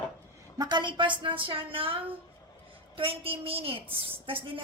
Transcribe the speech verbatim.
Nakalipas na siya ng twenty minutes. Tapos